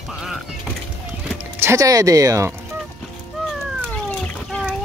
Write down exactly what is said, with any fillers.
찾아야 돼요.